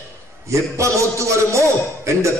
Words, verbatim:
எப்ப மௌத்து வருமோ என்ற